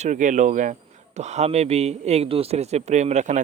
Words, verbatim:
के लोग हैं, तो हमें भी एक दूसरे से प्रेम रखना